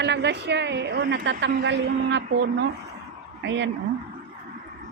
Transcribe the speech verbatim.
Talaga siya eh. Oh, natatanggal yung mga puno. Ayan oh.